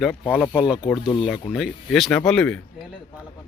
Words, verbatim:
పాలపల్ల కోడిదూళ్ళు లాగా ఉన్నాయి. ఏ స్నేపాలు ఇవి?